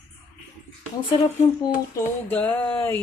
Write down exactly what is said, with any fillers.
Ang sarap ng puto, guys.